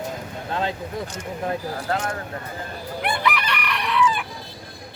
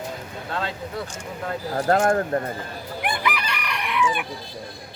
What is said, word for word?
দাঁড়াইতে তো দাঁড়াইতে দাঁড়াবেন দাঁড়াই